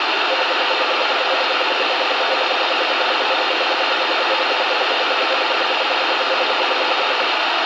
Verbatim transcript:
(no speech)